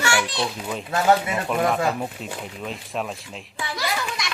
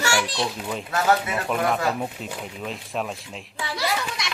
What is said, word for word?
खाइ कबि वै नकल माकल मुक्ति फेरि वै साला सिनाइ